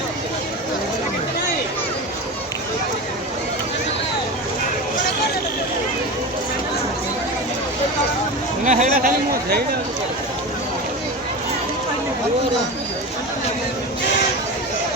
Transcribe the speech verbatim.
ना हेला खाली मो हेला